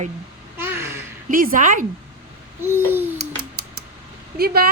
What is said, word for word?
Lizard? Di ba?